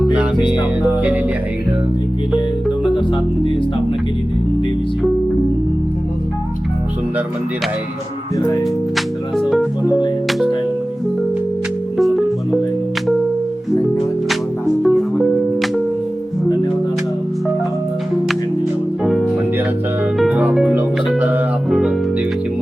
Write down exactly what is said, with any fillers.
आम्ही केलेली आहे इकडं दोन हजार सात मध्ये स्थापना केली देवीची. सुंदर मंदिर आहे. मंदिर आहे तर असं बनवलंय स्टाईलमध्ये मंदिर बनवलंय. धन्यवाद आता मंदिराचा व्हिडिओ आपण लवकरच आपण देवीची